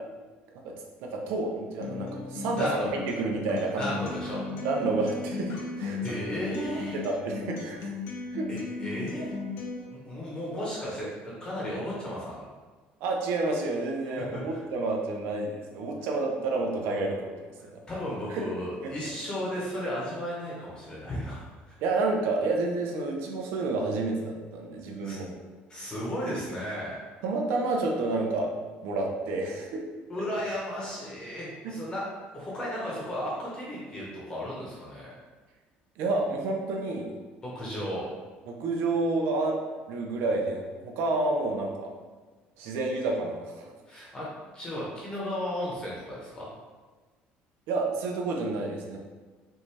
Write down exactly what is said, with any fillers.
なんか塔じゃなんかサンタさんが見てくるみたいな感じの暖炉があってえー、出たっていうええー、も, もしかしてかなりお坊ちゃまさんあ、違いますよ、全然お坊ちゃまじゃないですね。お坊ちゃまだったらもっと海外のことですね。多分僕一生でそれ味わえないかもしれないな。いやなんかいや全然そのうちもそういうのが初めてだったんで自分もすごいですね。たまたまちょっとなんかもらって羨ましい。そんな他になんかそこはアクティビティとかあるんですかね。いやもう本当に牧場牧場があるぐらいで他はもうなんか自然豊かなんですよ。あっちは鬼怒川温泉とかですか。いやそういうところじゃないですね。